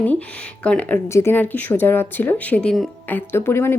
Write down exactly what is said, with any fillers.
নি, কারণ যেদিন আর কি সোজা রথ ছিল সেদিন এত পরিমাণে